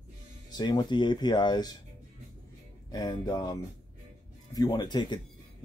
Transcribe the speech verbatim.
Same with the A P Is. And um, if you want to take it